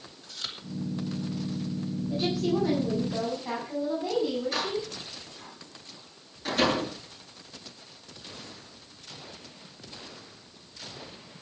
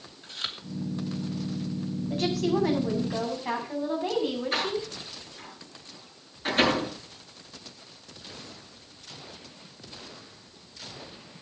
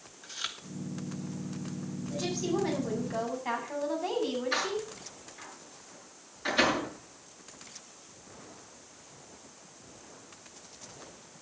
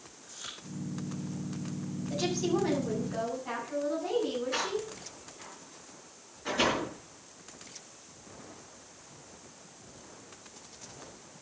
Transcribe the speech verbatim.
The gypsy woman wouldn't go without her little baby, would she?